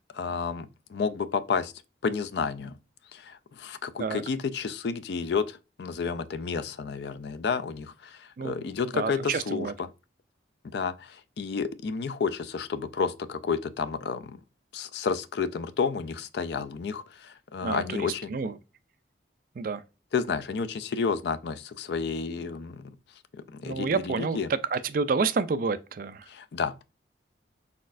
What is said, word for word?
ам, мог бы попасть по незнанию в какой Так. какие-то часы, где идет, назовем это месса, наверное, да, у них, э, Ну идет да, так какая-то часто бывает. служба. Да, и им не хочется, чтобы просто какой-то там, ам, с с раскрытым ртом у них стоял. У них, э, А, они туристы, очень ну да. Ты знаешь, они очень серьезно относятся к своей, м, ре Ну, я понял. религии. Так, а тебе удалось там побывать-то? Да.